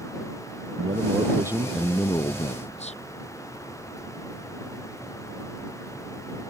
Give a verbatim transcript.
metamorphism and mineral blends.